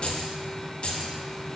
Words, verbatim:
(no speech)